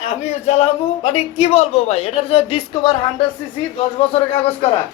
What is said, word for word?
আমিও চালামু। মানে কি বলবো ভাই, এটা ডিসকভার হান্ড্রেড সিসি দশ বছরের কাগজ করা।